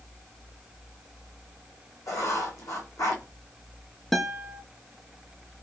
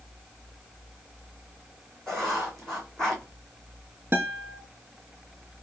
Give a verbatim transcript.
(no speech)